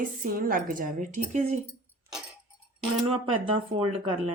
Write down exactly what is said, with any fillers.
Scene ਲੱਗ ਜਾਵੇ। ਠੀਕ ਹੈ ਜੀ, ਹੁਣ ਇਹਨੂੰ ਆਪਾਂ ਇਦਾਂ ਫੋਲਡ ਕਰ ਲੈਣਾ।